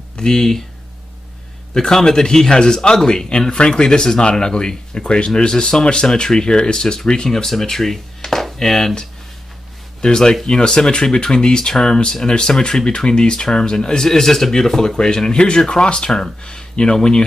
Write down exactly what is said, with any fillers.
the the comet that he has is ugly, and frankly this is not an ugly equation. There's just so much symmetry here, it's just reeking of symmetry, and there's like, you know, symmetry between these terms, and there's symmetry between these terms, and it's, it's just a beautiful equation. And here's your cross term. You know, when you